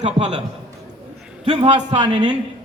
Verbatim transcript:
kapalı. Tüm hastanenin